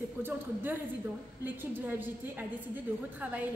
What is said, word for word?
s'est produit entre deux résidents. L'équipe du F J T a décidé de retravailler